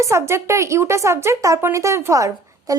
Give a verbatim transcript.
সাবজেক্টের Yuta subject, তারপর নিতে হবে ভার্ব।